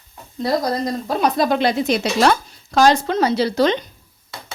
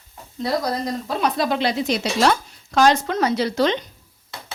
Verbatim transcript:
இந்த வதங்கினதுக்கு அப்புறம் மசாலா பொருட்கள் எல்லாத்தையும் சேர்த்துக்கலாம். கால் ஸ்பூன் மஞ்சள் தூள்,